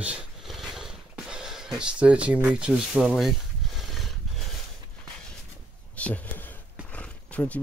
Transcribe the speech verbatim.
That's thirty meters per lane. So twenty